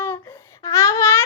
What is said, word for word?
আবার